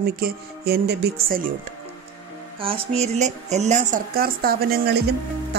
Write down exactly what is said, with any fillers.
മിക്ക് എൻ്റെ big salute. കാശ്മീരിലെ എല്ലാ സർക്കാർ സ്ഥാപനങ്ങളിലും